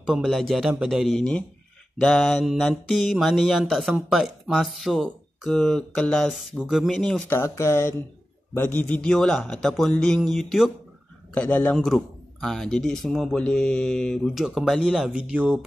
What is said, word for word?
pembelajaran pada hari ini. Dan nanti mana yang tak sempat masuk ke kelas Google Meet ni, Ustaz akan bagi video lah ataupun link YouTube kat dalam grup. Ha, jadi semua boleh rujuk kembali lah video